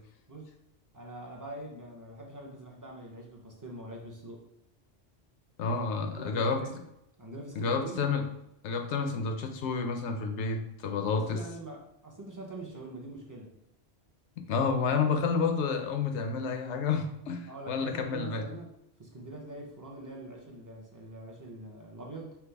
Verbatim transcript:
بص، انا بقى ايه، ما ما بحبش اعمل بيتزا، بحب اعمل العيش بالبسطرمه والعيش بالصدق. اه جربت. عندنا في جربت اسكندريه. تعمل جربت تعمل سندوتشات سوري مثلا في البيت، بس يعني بطاطس؟ ما اصل انت مش هتعمل الشاورما، دي مشكله. اه، ما انا بخلي برضه امي تعملها اي حاجه اه، لكن ولا مثلا اكمل عندنا الباقي. عندنا في اسكندريه تلاقي الفران اللي هي العيش ال- العيش ال- الابيض.